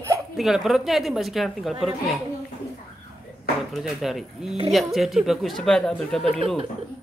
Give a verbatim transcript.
Tinggal perutnya itu Mbak Sigar, tinggal perutnya. Tinggal perutnya dari. Iya, jadi bagus. Coba ambil gambar dulu.